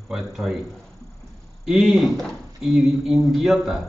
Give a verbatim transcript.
Puesto ahí. Y, y idiota.